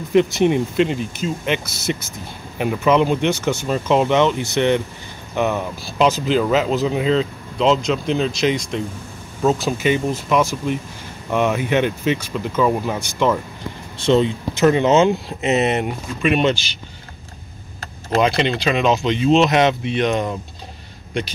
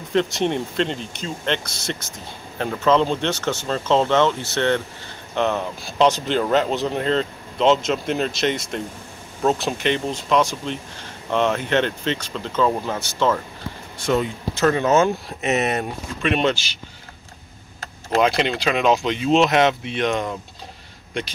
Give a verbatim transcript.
fifteen Infiniti Q X sixty, and the problem with this, customer called out. He said uh, possibly a rat was under here, dog jumped in there, chased, they broke some cables possibly. Uh, he had it fixed, but the car will not start. So you turn it on and you pretty much, well, I can't even turn it off, but you will have the uh,